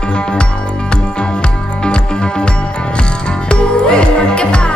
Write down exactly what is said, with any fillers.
Lo que pasa